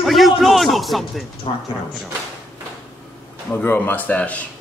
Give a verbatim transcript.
Are you blonde or something? My girl mustache.